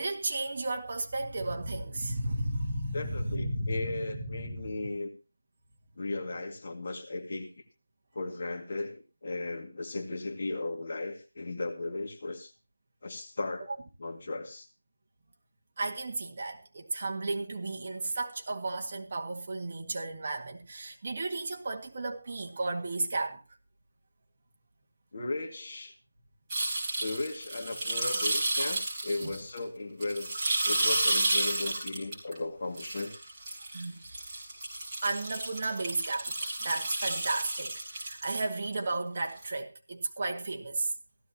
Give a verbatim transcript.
Did it change your perspective on things? Definitely. It made me realize how much I take for granted, and the simplicity of life in the village was a stark contrast. I can see that. It's humbling to be in such a vast and powerful nature environment. Did you reach a particular peak or base camp? We reached we reached Annapurna base camp. It was so incredible. It was an incredible feeling of accomplishment. Annapurna Base Camp. That's fantastic. I have read about that trek. It's quite famous.